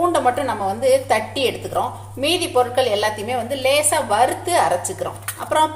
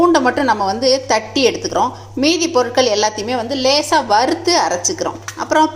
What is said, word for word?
பூண்டை மட்டும் நம்ம வந்து தட்டி எடுத்துக்கிறோம். மீதி பொருட்கள் எல்லாத்தையுமே வந்து லேசாக வறுத்து அரைச்சிக்கிறோம். அப்புறம்